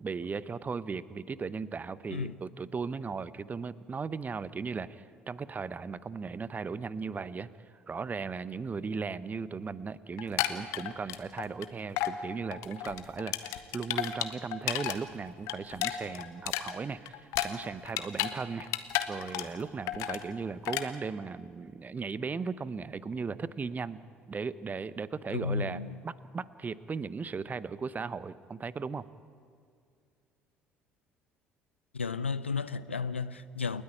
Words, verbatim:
bị cho thôi việc vì trí tuệ nhân tạo thì ừ. tụi, tụi tôi mới ngồi kiểu tôi mới nói với nhau là kiểu như là trong cái thời đại mà công nghệ nó thay đổi nhanh như vậy á, rõ ràng là những người đi làm như tụi mình á, kiểu như là cũng cũng cần phải thay đổi theo, cũng kiểu như là cũng cần phải là luôn luôn trong cái tâm thế là lúc nào cũng phải sẵn sàng học hỏi nè, sẵn sàng thay đổi bản thân nè, rồi lúc nào cũng phải kiểu như là cố gắng để mà nhạy bén với công nghệ cũng như là thích nghi nhanh để để để có thể gọi là bắt bắt kịp với những sự thay đổi của xã hội. Ông thấy có đúng không? Giờ nói tôi nói thật với ông nha, giờ